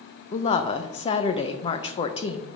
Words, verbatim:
Ulava, Saturday, March fourteenth.